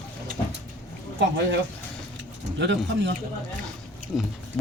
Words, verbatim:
กล้องไว้ใช่ปะเดี๋ยวเดี๋ยวข้ามนี้ก่อน